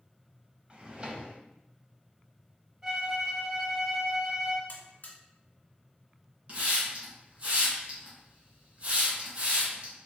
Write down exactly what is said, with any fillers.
(no speech)